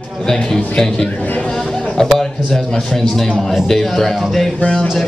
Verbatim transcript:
Thank you, thank you. I bought it because it has my friend's name on it, Dave Brown. Dave Brown's